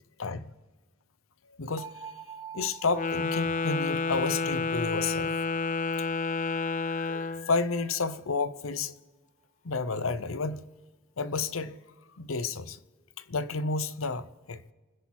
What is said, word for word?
tired because you stop thinking you need hours to improve yourself. Five minutes of walk feels normal, and even a busted days also. That removes the